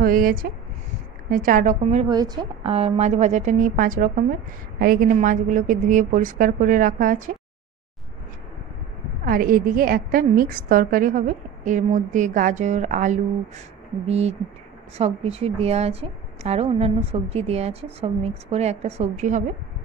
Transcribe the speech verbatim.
হয়ে গেছে, চার রকমের হয়েছে। আর মাছ ভাজাটা নিয়ে পাঁচ রকমের। আর এখানে মাছগুলোকে ধুয়ে পরিষ্কার করে রাখা আছে। আর এদিকে একটা মিক্স তরকারি হবে, এর মধ্যে গাজর, আলু, বিট সব কিছু দেওয়া আছে, আরও অন্যান্য সবজি দেওয়া আছে, সব মিক্স করে একটা সবজি হবে।